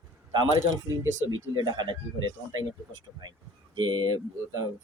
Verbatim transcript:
তা আমার যখন ফ্লিন্টের ছবি তুলে ডাকাডাকি করে তখন তাই একটু কষ্ট পাই যে